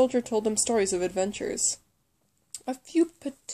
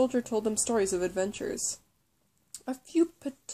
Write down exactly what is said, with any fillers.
The soldier told them stories of adventures. A few